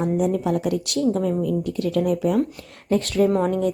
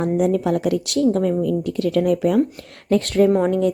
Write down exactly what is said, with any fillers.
అందరినీ పలకరించి ఇంకా మేము ఇంటికి రిటర్న్ అయిపోయాం. నెక్స్ట్ డే మార్నింగ్ అయితే